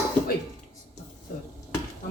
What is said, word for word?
Uy!